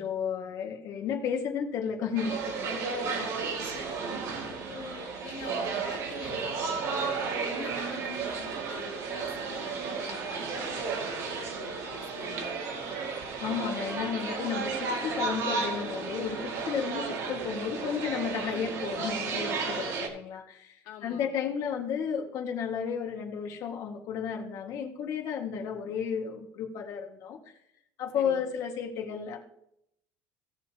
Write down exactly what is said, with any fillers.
ஓ! என்ன பேசுதுன்னு தெரியல. கொஞ்சம் நீங்க சொல்லுங்க. ஆமாங்க. ஏன்னா வந்துட்டு நம்ம சிக்ஸ்த், செவன்த் அப்படிங்கும்போது ஒரு ஃபிஃப்த்லேருந்து சிக்ஸ்த் போகும்போது கொஞ்சம் நம்ம டயர்ட் மென்டலி ஒர்க் இருக்கும் இல்லைங்களா? அந்த ஆமா. டைம்ல வந்து கொஞ்சம் நல்லாவே ஒரு ரெண்டு வருஷம் அவங்க கூட தான் இருந்தாங்க. என் கூடயே தான் இருந்தாங்க. ஒரே குரூப்பா தான் இருந்தோம். அப்போ சரி. சில சேட்டைகள்